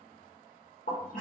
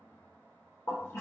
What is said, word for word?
(no speech)